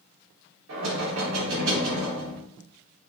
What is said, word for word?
(no speech)